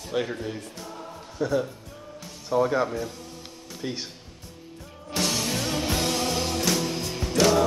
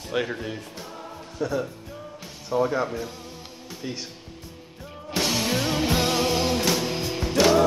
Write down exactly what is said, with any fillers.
Later, dude. That's all I got, man. Peace.